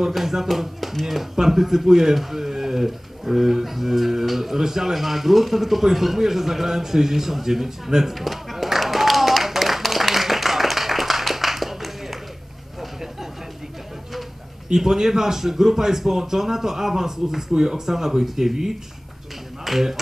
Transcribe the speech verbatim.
Organizator nie partycypuje w, w rozdziale nagród, to tylko poinformuję, że zagrałem sześćdziesiąt dziewięć netto. I ponieważ grupa jest połączona, to awans uzyskuje Oksana Wojtkiewicz.